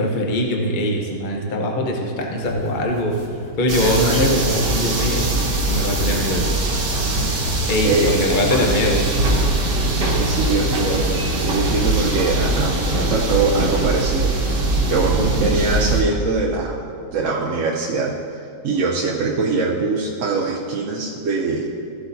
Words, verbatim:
referí, yo me dije, ey, ese man está bajo de sustancias o algo. Pero yo no me me va a tener miedo. Ey, yo me voy a tener miedo. Sí, yo entiendo porque me pasó algo parecido. Yo venía saliendo de la, de la universidad y yo siempre cogía el bus a dos esquinas de